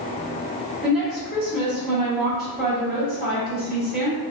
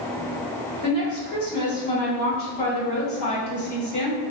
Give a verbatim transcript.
The next Christmas, when I walked by the roadside to see Santa